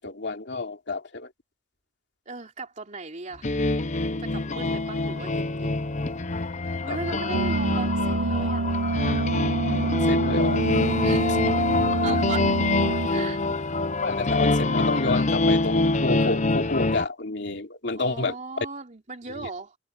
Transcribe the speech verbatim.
จบวันก็กลับใช่ไหมเออกลับตอนไหนดีอ่ะจะกลับมืดเลยป่ะหรือว่าเย็นๆไม่ได้ลองเสร็จเลยอ่ะเสร็จเลยอ่ะแต่ถ้ามันเสร็จมันต้องย้อนกลับไปตรงโอโอกะมันมีมันต้องแบบไปมันเยอะเหรอ